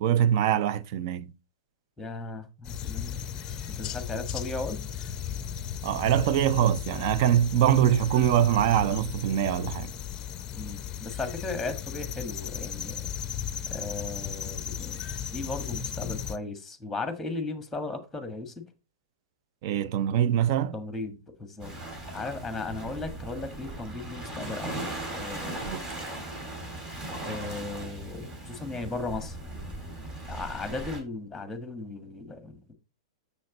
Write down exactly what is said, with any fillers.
وقفت معايا على واحد في المية. يا انت دخلت علاج طبيعي قلت؟ اه، علاج طبيعي خاص يعني. انا كانت برضه الحكومي واقفة معايا على نص في المية ولا حاجة. مم. بس على فكرة العلاج الطبيعي حلو يعني. آه ليه برضه مستقبل كويس. وعارف ايه اللي ليه مستقبل اكتر يا يوسف؟ إيه، تمريض مثلا. التمريض بالظبط. عارف انا انا هقول لك هقول لك ليه التمريض ليه مستقبل اكتر. آه آه خصوصا يعني بره مصر. اعداد ال- اعداد ال-